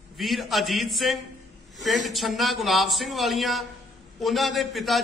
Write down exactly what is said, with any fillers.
वीर अजीत सिंह पिंड छन्ना गुलाब सिंह वालियां, उन्हां दे पिता